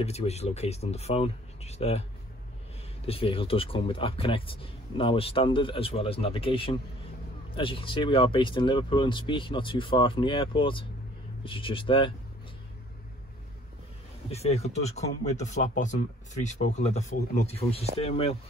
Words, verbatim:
activity which is located on the phone, just there. This vehicle does come with App Connect now as standard, as well as navigation. As you can see, we are based in Liverpool and Speke, not too far from the airport, which is just there. This vehicle does come with the flat bottom three spoke leather full multifunction steering wheel.